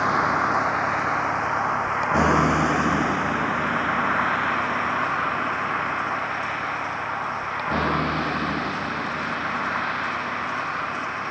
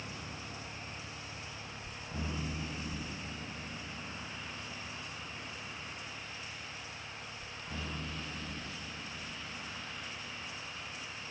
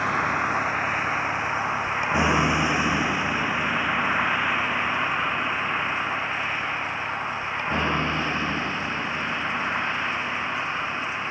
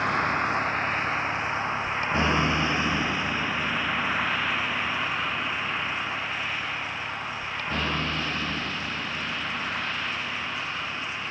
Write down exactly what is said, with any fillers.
(no speech)